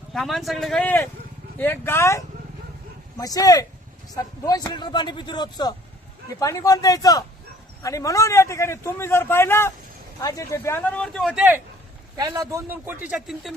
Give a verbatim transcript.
सामान सगळे काही एक गाय म्हशी दोनशे लिटर पाणी पिते रोजचं. हे पाणी कोण द्यायचं? आणि म्हणून या ठिकाणी तुम्ही जर पाहिलं आज ते बॅनरवरती होते त्याला दोन दोन कोटीच्या तीन तीन